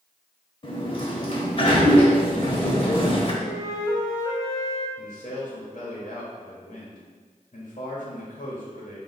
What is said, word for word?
and the sails were bellied out by the wind, and far from the coast where they